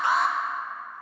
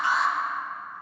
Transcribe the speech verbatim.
(no speech)